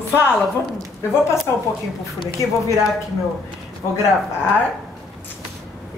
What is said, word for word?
Fala, vamos, eu vou passar um pouquinho pro Fulho aqui, vou virar aqui meu, vou gravar.